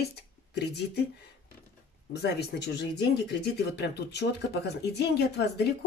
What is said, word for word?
есть кредиты, зависть на чужие деньги, кредиты, вот прям тут четко показано. И деньги от вас далеко